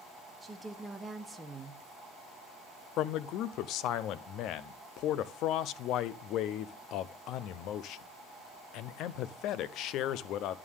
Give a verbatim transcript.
She did not answer me. From the group of silent men poured a frost-white wave of unemotion. An empathetic shares what a